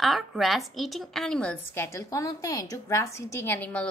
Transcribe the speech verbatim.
are grass eating animals. Cattle कौन होते हैं? जो grass eating animal